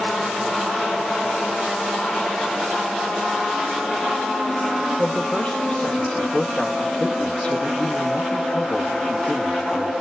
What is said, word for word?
Well, the first few sentences work out completely so that you may not be troubled in beginning the verse.